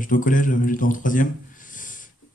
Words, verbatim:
J'étais au collège, j'étais en troisième.